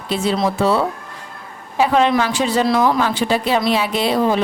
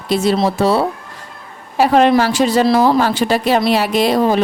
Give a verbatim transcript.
কেজির মতো। এখন আমি মাংসের জন্য মাংসটাকে আমি আগে হলুদ